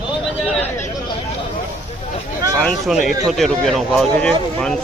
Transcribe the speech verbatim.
પાંચસો ને ઇઠોતેર રૂપિયાનો ભાવ છે. પાંચસો